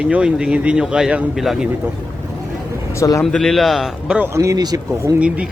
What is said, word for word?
Hindi hindi nyo kayang bilangin ito. So alhamdulillah, bro, ang inisip ko, kung hindi